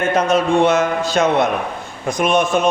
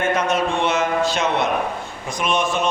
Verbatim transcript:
Di tanggal dua Syawal, Rasulullah shallallahu